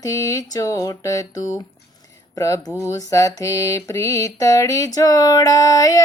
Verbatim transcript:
થી ચોટતું. પ્રભુ સાથે પ્રીતળી જોડાય